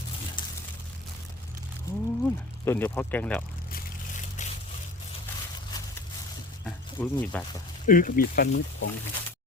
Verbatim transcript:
ต้นเดียวพอแกงแล้วอุ้ยมีดบาดป่ะเออมีดฟันมือของ